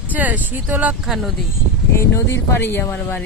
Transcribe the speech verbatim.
শীতলক্ষা নদী, এই নদীর পাড়েই আমার বাড়ি।